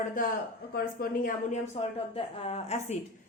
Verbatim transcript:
or the corresponding ammonium salt of the uh, acid.